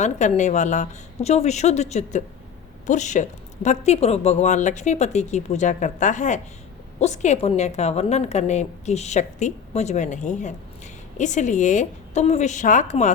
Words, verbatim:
करने वाला जो विशुद्ध चित्त पुरुष भक्तिपूर्वक भगवान लक्ष्मीपति की पूजा करता है, उसके पुण्य का वर्णन करने की शक्ति मुझ में नहीं है। इसलिए तुम विशाख मास